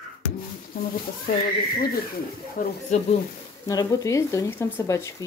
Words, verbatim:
Там уже поставила весь воду, Фарух забыл на работу ездить, у них там собачка